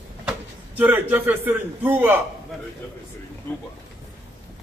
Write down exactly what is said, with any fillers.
jërëjëf Serigne Touba.